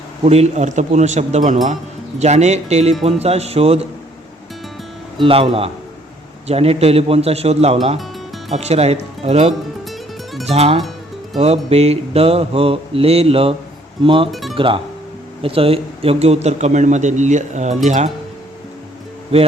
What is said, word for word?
पुढील अर्थपूर्ण शब्द बनवा. ज्याने टेलिफोनचा शोध लावला. ज्याने टेलिफोनचा शोध लावला. अक्षर आहेत र, झा, अ, बे, ड, ह, ले, ल, म, ग्रा. याचं योग्य उत्तर कमेंटमध्ये लिहा.